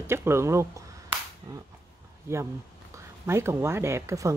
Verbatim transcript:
chất lượng luôn. Dầm máy còn quá đẹp, cái phần